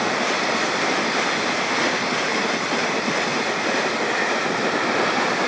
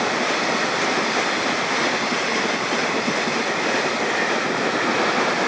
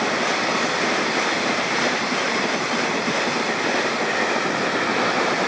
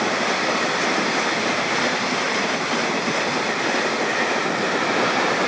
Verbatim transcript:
(no speech)